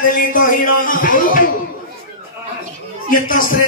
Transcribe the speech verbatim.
Delito hero. Y entonces